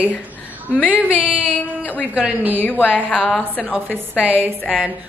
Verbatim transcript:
Moving, we've got a new warehouse and office space, and